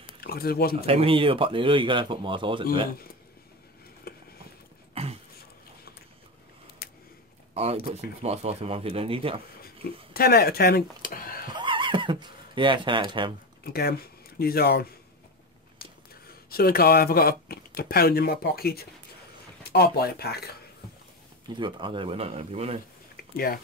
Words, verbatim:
Because it wasn't. Same when you do a pot noodle, you're gonna put more sauce into mm. it. I like to put some tomato sauce in once you don't need it. ten out of ten. Yeah, ten out of ten. Okay, these are something I've got a, a pound in my pocket. I'll buy a pack. You do a pound, they were not people, weren't they? Yeah.